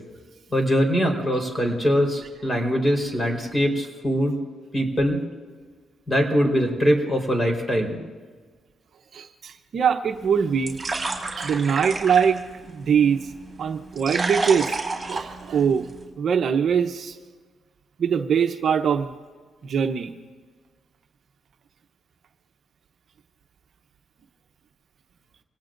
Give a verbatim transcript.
A journey across cultures, languages, landscapes, food, people. That would be the trip of a lifetime. Yeah, it would be. The night like these on quiet beaches. Oh, well, always be the best part of journey.